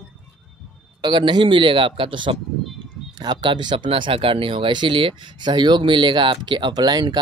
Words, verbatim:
अगर नहीं मिलेगा आपका तो सब आपका भी सपना साकार नहीं होगा। इसीलिए सहयोग मिलेगा आपके अपलाइन का।